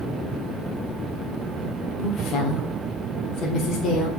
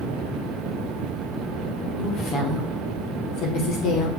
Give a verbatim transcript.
"Poor fellow," said Missus Dale.